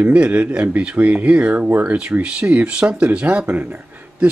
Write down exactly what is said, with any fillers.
emitted, and between here where it's received, something is happening there.